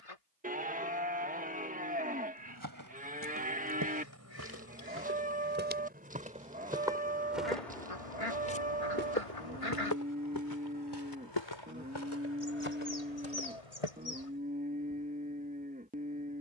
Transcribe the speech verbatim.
(no speech)